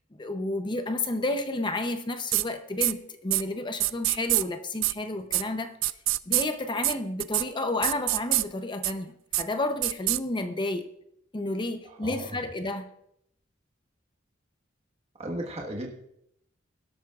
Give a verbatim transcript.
ب وبيبقى مثلًا داخل معايا في نفس الوقت بنت من اللي بيبقى شكلهم حلو ولابسين حلو والكلام ده، هي بتتعامل بطريقة وأنا باتعامل بطريقة تانية، فده برضه بيخلّيني نتضايق، إنه ليه، ليه آه. الفرق ده؟ عندِك حق جدًا.